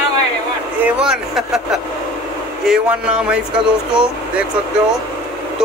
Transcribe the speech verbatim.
ए one ए one नाम है इसका दोस्तों, देख सकते हो।